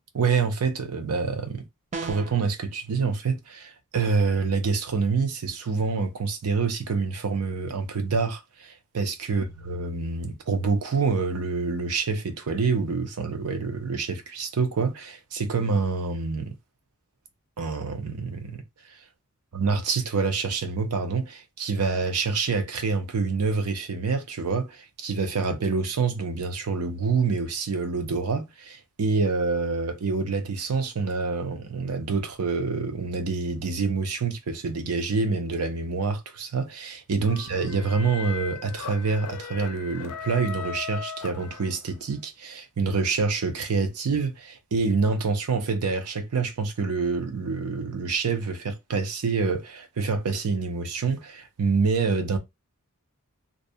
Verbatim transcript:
Ouais, en fait, heu, bah, mmh, pour répondre à ce que tu dis, en fait, heu, la gastronomie, c'est souvent, heu, considéré aussi comme une forme, heu, un peu d'art parce que, hem, pour beaucoup, heu, le le chef étoilé ou le enfin, le ouais, le le chef cuistot, quoi, c'est comme un, mmh, un, mmh, un artiste, voilà, je cherchais le mot, pardon, qui va chercher à créer un peu une œuvre éphémère, tu vois? Qui va faire appel aux sens, donc bien sûr le goût, mais aussi, heu, l'odorat et heu et au-delà des sens, on a on a d'autres, heu, on a des des émotions qui peuvent se dégager, même de la mémoire, tout ça et donc il y a il y a vraiment, heu, à travers à travers le le plat, une recherche qui est avant tout esthétique, une recherche, créative et une intention, en fait, derrière chaque plat. Je pense que le le le chef veut faire passer, heu, veut faire passer une émotion, mais heu, d'un